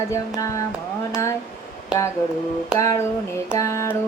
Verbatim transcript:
જેમના મનાય કાગડું કાળું ને કાળું